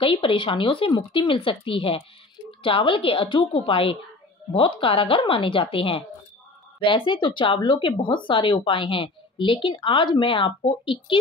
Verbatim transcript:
कई परेशानियों से मुक्ति मिल सकती है। चावल के अचूक उपाय बहुत कारगर माने जाते हैं। वैसे तो चावलों के बहुत सारे उपाय हैं, लेकिन आज मैं आपको इक्कीस